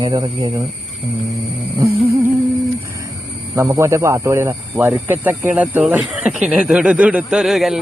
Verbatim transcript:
നമുക്ക് മറ്റേ പാട്ട് പാടിയല്ല വറുക്കച്ചക്കട തുള തൊടു തൊടുത്തൊരു കല്ല്.